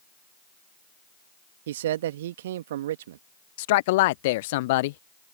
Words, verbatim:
He said that he came from Richmond. Strike a light there, somebody.